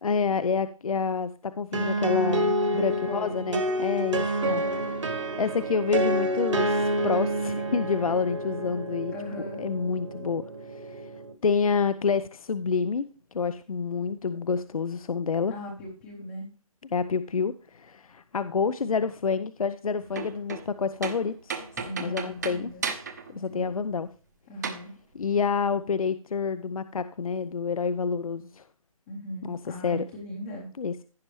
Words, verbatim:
É, é a é a você tá confundindo aquela branca e rosa, né. É isso, não. Essa aqui eu vejo muitos pros de Valorant usando e, tipo, Aham. é muito boa. Tem a Classic Sublime, que eu acho muito gostoso o som dela. Ah, piu-piu, né. É a piu-piu. A Ghost Zero Fang, que eu acho que Zero Fang é dos meus pacotes favoritos, mas eu não tenho. Eu só tenho a Vandal. Aham. E a Operator do macaco, né, do Herói Valoroso. Uhum. Nossa, Ai, sério. que linda. Esse